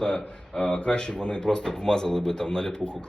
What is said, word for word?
Краще вони просто помазали би там на ляпуху